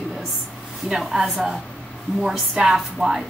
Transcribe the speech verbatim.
do this, you know, as a more staff-wide